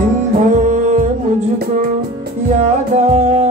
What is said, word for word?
मुझको याद आ